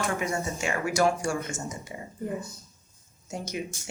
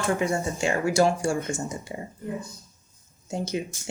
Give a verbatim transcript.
represented there. We don't feel represented there. Yes. Thank you.